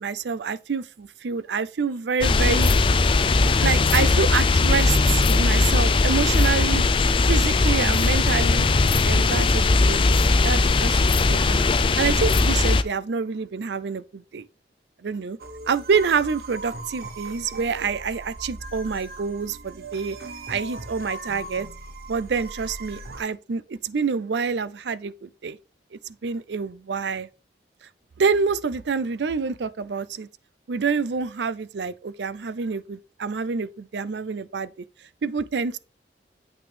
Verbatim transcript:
myself. I feel fulfilled. I feel very, very like I feel at rest with myself emotionally, physically, and mentally. And that's it. That's the best. And I think recently I've not really been having a good day. I don't know. I've been having productive days where I, I achieved all my goals for the day. I hit all my targets. But then trust me, I've it's been a while I've had a good day. It's been a while. Then most of the times we don't even talk about it. We don't even have it like, okay, I'm having a good I'm having a good day, I'm having a bad day. People tend